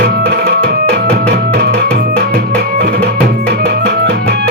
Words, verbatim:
(no speech)